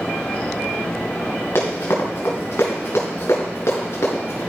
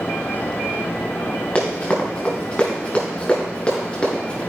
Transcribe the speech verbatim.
(no speech)